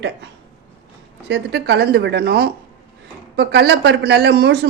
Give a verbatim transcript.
சேர்த்துட்டு கலந்து விடணும். இப்போ கடலைப்பருப்பு நல்லா முழுசு